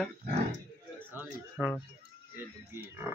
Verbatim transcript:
हाँ